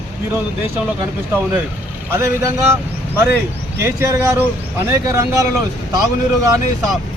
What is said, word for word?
ఈరోజు దేశంలో కనిపిస్తూ ఉన్నది. అదేవిధంగా మరి కేసీఆర్ గారు అనేక రంగాలలో తాగునీరు కానీ